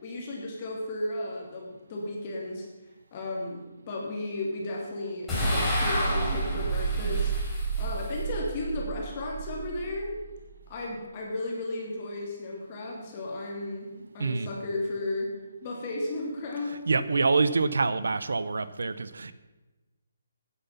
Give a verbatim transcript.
We usually just go for uh, the, the weekends, um, but we, we definitely uh, take for breakfast. Uh, I've been to a few of the restaurants over there. I I really, really enjoy snow crab, so I'm I'm mm. a sucker for buffet snow crab. Yep, we always do a calabash while we're up there, because